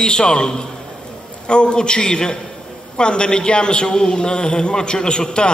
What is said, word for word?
I soldi a cucire, quando ne chiamano uno, ma ce ne sono tanti.